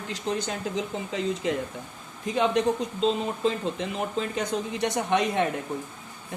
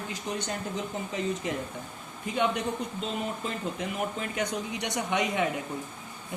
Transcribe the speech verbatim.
Multi storey centre well form का use किया जाता है। ठीक है, अब देखो कुछ दो नोट पॉइंट होते हैं। नोट पॉइंट कैसे होगी कि जैसे हाई हेड है कोई,